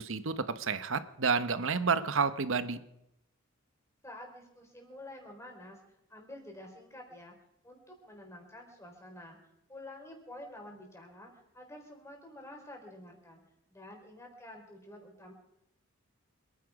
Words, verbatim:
diskusi itu tetap sehat dan nggak melebar ke hal pribadi? Saat diskusi mulai memanas, ambil jeda singkat ya untuk menenangkan suasana. Ulangi poin lawan bicara agar semua itu merasa didengarkan dan ingatkan tujuan utama